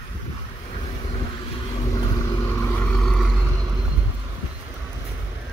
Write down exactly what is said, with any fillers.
(no speech)